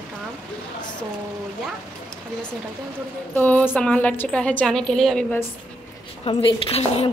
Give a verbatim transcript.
काम। सो या अभी बस निकलते हैं थोड़ी देर। तो सामान लग चुका है जाने के लिए, अभी बस हम वेट कर रहे हैं।